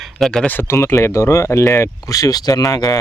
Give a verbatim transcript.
ಗದಗ ಸುತ್ತಮುತ್ತಲ ಇದ್ದವರು ಅಲ್ಲೇ ಕೃಷಿ ವಿಸ್ತರಣಾಗ